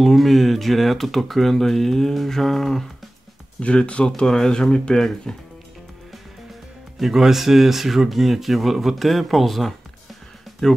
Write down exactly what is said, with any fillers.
Volume direto tocando aí, já direitos autorais já me pega aqui. Igual esse, esse joguinho aqui, eu vou, vou até pausar.